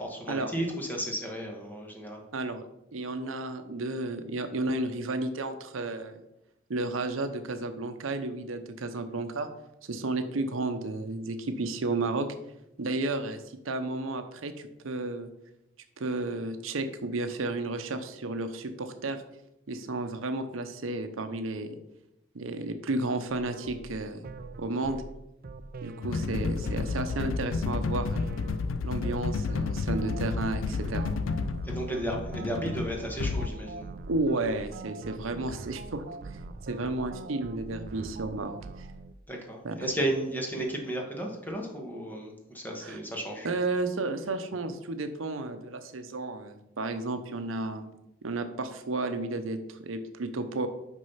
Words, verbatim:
Enfin, selon les Alors titres ou c'est assez serré, heu, en général? alors, il y en a deux il y a il y en a une rivalité entre, heu, le Raja de Casablanca et le Wydad de Casablanca. Ce sont les plus grandes, heu, équipes ici au Maroc. D'ailleurs, heu, si tu as un moment après, tu peux tu peux check ou bien faire une recherche sur leurs supporters. Ils sont vraiment classés parmi les les les plus grands fanatiques, heu, au monde. Du coup, c'est c'est assez assez intéressant à voir, heu, l'ambiance, heu, au sein de terrain et cetera. Et donc les der les derbies doivent être assez chauds, j'imagine? Ouais, c'est c'est vraiment c'est chaud. C'est vraiment un film, les derbys ici au Maroc. D'accord. Voilà. Est-ce qu'il y a une est-ce qu'il y a une équipe meilleure que d'autres que l'autre ou, hem, ou c'est assez ça change? Heu, ça ça change, tout dépend, heu, de la saison, heu. Par exemple, il y en a il y en a parfois le Wydad est tr est plutôt po